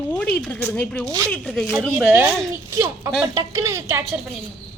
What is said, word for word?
ஓடிட்டு இருக்குதுங்க. இப்படி ஓடிட்டு இருக்க எறும்பு நிக்கும். அப்ப டக்குன்னு கேப்சர் பண்ணிடணும்.